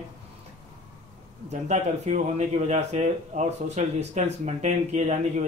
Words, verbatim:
जनता curfew होने की वजह से और सोशल डिस्टेंस मेंटेन किए जाने की